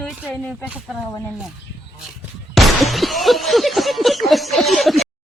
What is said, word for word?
Ito yung pesat karawan niya.